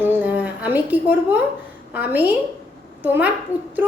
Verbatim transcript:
আমি কি করব, আমি তোমার পুত্র